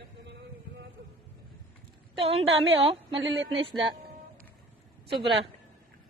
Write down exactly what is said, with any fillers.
Ito, ang dami oh. Maliliit na isda. Sobra.